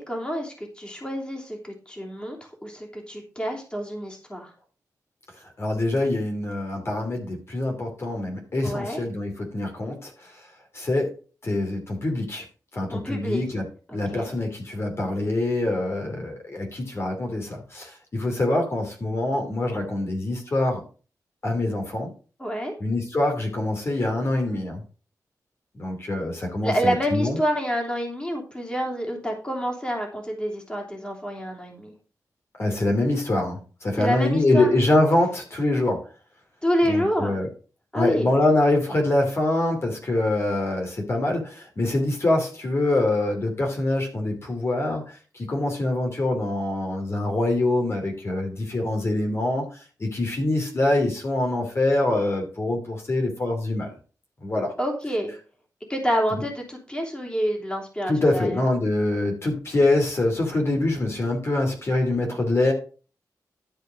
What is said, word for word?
Comment est-ce que tu choisis ce que tu montres ou ce que tu caches dans une histoire? Alors déjà, il y a une, heu, un paramètre des plus importants, même essentiels, Ouais, dont il faut tenir compte, c'est tes ton public. Enfin ton ton public, public. la la OK. personne à qui tu vas parler, heu, à qui tu vas raconter ça. Il faut savoir qu'en ce moment, moi, je raconte des histoires à mes enfants. Ouais. Une histoire que j'ai commencée il y a un an et demi, hein. Donc heu, ça La commence à la être même long. histoire il y a un an et demi ou plusieurs ou tu as commencé à raconter des histoires à tes enfants il y a un an et demi? Ah, c'est la même histoire, hein. Ça fait C'est un la an et même demi et le histoire? et j'invente tous les jours. Tous les Donc jours? heu, Ah ouais, bon oui. là, on arrive près de la fin parce que, heu, c'est pas mal, mais c'est l'histoire, si tu veux, heu, de personnages qui ont des pouvoirs, qui commencent une aventure dans un royaume avec, heu, différents éléments et qui finissent là, ils sont en enfer, heu, pour repousser les forces du mal. Voilà. OK. Et que tu as inventé de toutes pièces ou il y a eu de Tout l'inspiration à fait. Non, derrière? de toutes pièces, heu, sauf le début, je me suis un peu inspiré du Maître de l'air.